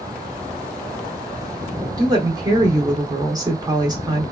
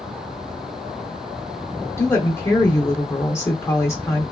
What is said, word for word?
Do let me carry you, little girl, said Polly's kind